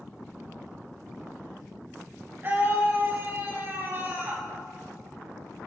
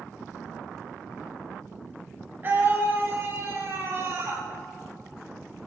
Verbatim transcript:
(no speech)